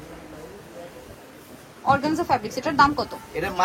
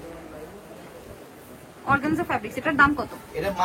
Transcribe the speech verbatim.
Organza fabrics, এটার দাম কত? এটা